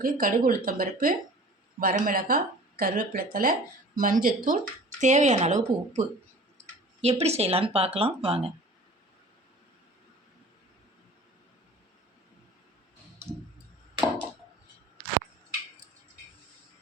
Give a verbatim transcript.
கடுகு உளுத்தம்பருப்பு, வரமிளகாய், கருவேப்பிலை தழை, மஞ்சத்தூள், தேவையான அளவுக்கு உப்பு. எப்படி செய்யலான்னு பார்க்கலாம் வாங்க.